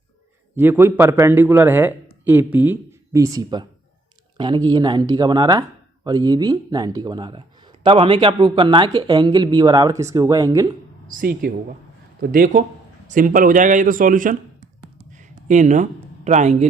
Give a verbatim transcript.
ये कोई परपेंडिकुलर है ए पी बी सी पर, यानी कि ये नाइन्टी का बना रहा है और ये भी नाइन्टी का बना रहा है। तब हमें क्या प्रूव करना है कि एंगल बी बराबर किसके होगा, एंगल सी के होगा। तो देखो सिंपल हो जाएगा ये तो सॉल्यूशन। In triangle